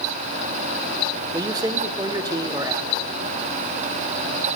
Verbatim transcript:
Will you sing before your tea or after?